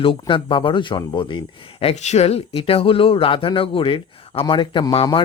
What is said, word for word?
লোকনাথ বাবারও জন্মদিন। অ্যাকচুয়াল এটা হলো রাধানগরের আমার একটা মামার